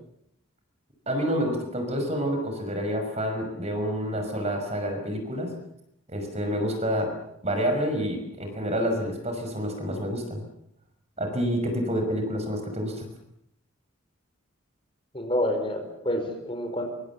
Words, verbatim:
A mí no me gusta tanto esto, no me consideraría fan de una sola saga de películas. Este, me gusta variarle y en general las del espacio son las que más me gustan. ¿A ti qué tipo de películas son las que te gustan? No, genial. Pues en cuanto